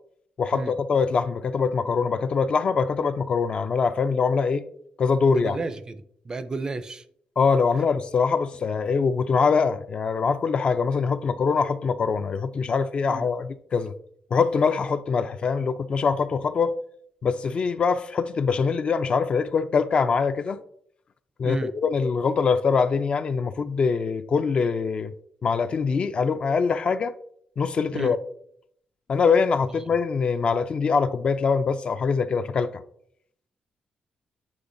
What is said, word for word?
وحط امم. طبقه لحمه، بعد كده طبقه مكرونه، بعد كده طبقه لحمه، بعد كده طبقه مكرونه، عملها فاهم اللي هو عملها ايه كذا دور ده يعني. جلاش كده بقى جلاش. اه لو عاملها بالصراحه بص يعني ايه، وكنت معاه بقى يعني معاه في كل حاجه، مثلا يحط مكرونه احط مكرونه، يحط مش عارف ايه أح- اجيب كذا، يحط ملح احط ملح، فاهم اللي هو كنت ماشي على خطوه خطوه. بس في بقى في حته البشاميل دي بقى مش عارف لقيت كل كلكع معايا كده. لأن امم. تقريبا الغلطه اللي عرفتها بعدين يعني ان المفروض كل معلقتين دقيق عليهم اقل حاجه نص لتر لبن. امم. انا باين حطيت باين معلقتين دقيق على كوبايه لبن بس او حاجه زي كده فكلكع.